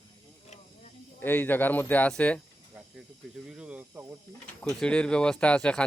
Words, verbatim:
এই জায়গার মধ্যে আছে খিচুড়ির ব্যবস্থা আছে।